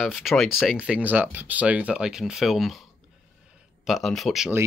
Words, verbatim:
I've tried setting things up so that I can film, but unfortunately